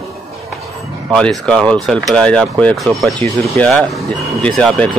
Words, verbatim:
और इसका wholesale price आपको एक सौ पच्चीस रुपया है, जिसे आप एक